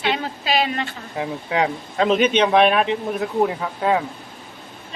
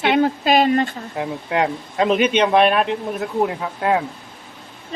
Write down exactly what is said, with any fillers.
ใช้หมึกแต้มนะคะใช้หมึกแต้มใช้หมึกที่เตรียมไว้นะที่เมื่อสักครู่นี่ครับแต้ม